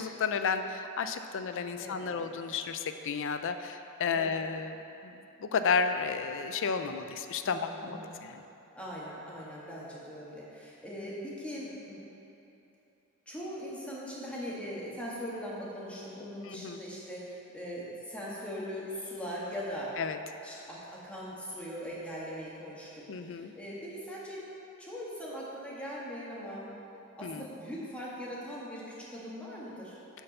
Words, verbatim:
mutsuzluktan ölen, açlıktan ölen insanlar olduğunu düşünürsek dünyada, eee, bu kadar, eee, şey olmamalıyız, üstten bakmamalıyız yani. Aynen, aynen bence de öyle. Eee, peki çoğu insan için de, hani, eee, sensörlü lamba konuştuk. Onun Hı hı. dışında, işte, eee, sensörlü sular ya da, Evet. işte, ak akan suyu engellemeyi konuştuk. Hı hı. Eee, peki sence çoğu insanın aklına gelmeyen ama aslında Hıı. büyük fark yaratan bir küçük adım var mıdır?